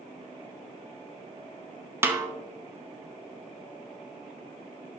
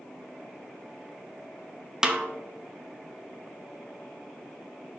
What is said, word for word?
(no speech)